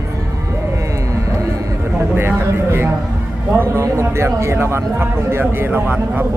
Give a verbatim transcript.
เป็นแดงกันจริงๆน้องโรงเรียนเอราวัณครับโรงเรียนเอราวัณครับ